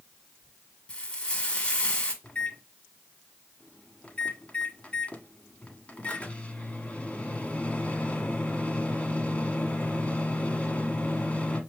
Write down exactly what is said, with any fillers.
(no speech)